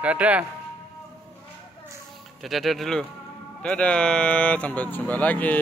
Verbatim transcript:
Dadah. Dadah dulu. Dadah. Sampai jumpa lagi.